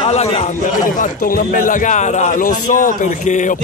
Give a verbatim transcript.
Alla grande, avete fatto una bella gara, lo so perché ho